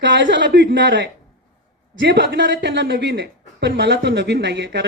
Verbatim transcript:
काळजाला भिडणार आहे. जे बघणार आहेत त्यांना नवीन आहे, पण मला तो नवीन नाहीये. कारण